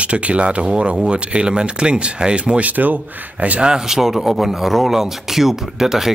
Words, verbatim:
stukje laten horen hoe het element klinkt. Hij is mooi stil. Hij is aangesloten op een Roland Cube dertig